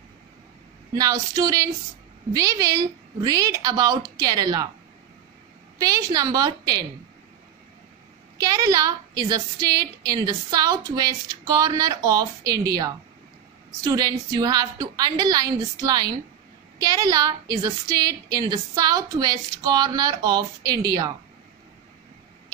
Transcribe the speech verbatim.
Now students, we will read about Kerala. Page number ten. Kerala is a state in the southwest corner of India. Students, you have to underline this line. Kerala is a state in the southwest corner of India.